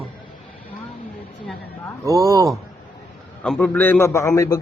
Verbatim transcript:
Ah, may sinakal ba? Oo. Ang problema, baka may bag